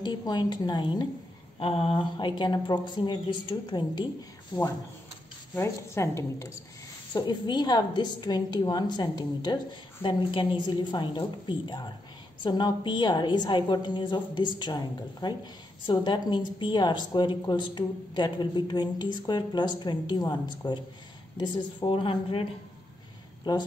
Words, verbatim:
twenty point nine, uh, I can approximate this to twenty-one, right, centimeters. So if we have this twenty-one centimeters, then we can easily find out P R. So now P R is hypotenuse of this triangle, right? So that means P R square equals to, that will be twenty square plus twenty-one square. This is four hundred plus